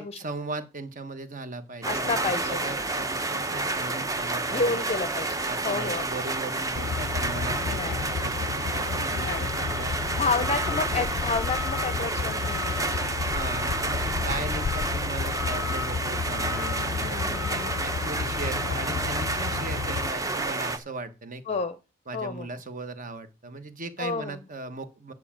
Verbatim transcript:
होऊ शकतो. संवाद त्यांच्यामध्ये झाला पाहिजे. असला पाहिजे. हो. त्याच्यानुसार ते पुढे चाललं घेऊन पाहिजे. केलं पाहिजे. हो, आपण हो. वरून-वरून नुसतं सांगून चालणार नाही. भावनात्मक ॲट भावनात्मक अट्रॅक्शन हां, मग काय नेमकं तुम्हाला त्यातलं जसं सांगितलं आणि ॲक्चुअली शेअर आणि त्यांनी पण शेअर केलं माझ्यासोबत मला असं वाटतं नाही हो. का, माझ्या हो, हो. मुलासोबत राहावं वाटतं. म्हणजे जे काही हो. मनात अ, मोक